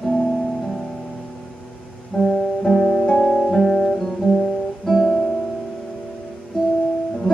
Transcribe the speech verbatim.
(no speech)